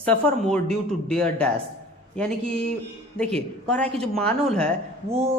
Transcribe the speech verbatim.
suffer more due to dare dash, यानी कि देखिए कह रहा है कि जो मानव है वो